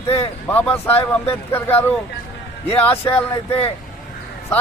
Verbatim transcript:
అయితే బాబాసాహెబ్ అంబేద్కర్ గారు ఏ ఆశయాలనైతే